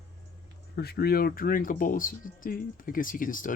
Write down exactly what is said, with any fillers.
First real drinkables is deep. I guess you can still